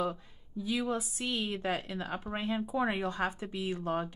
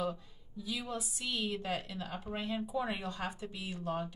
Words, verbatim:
So you will see that in the upper right hand corner, you'll have to be logged